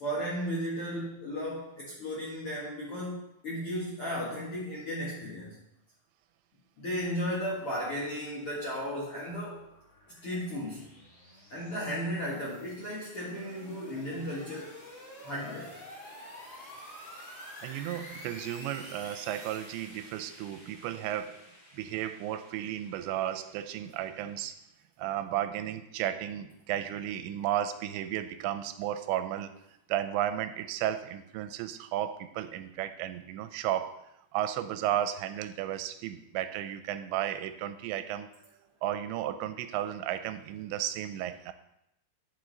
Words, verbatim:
foreign visitor love exploring them because it gives an authentic Indian experience. They enjoy the bargaining, the chows, and the street foods, and the handmade item. It's like stepping into Indian culture heartbeat. And you know, consumer uh, psychology differs too. People have behaved more freely in bazaars, touching items, uh, bargaining, chatting casually. In malls, behavior becomes more formal. The environment itself influences how people interact and you know shop. Also, bazaars handle diversity better. You can buy a twenty item or you know a twenty thousand item in the same line